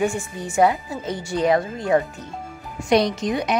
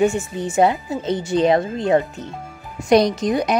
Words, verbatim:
This is Lisa ng A G L Realty. Thank you and